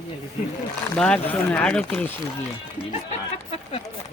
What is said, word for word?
બારસો ને આડત્રીસ રૂપિયા.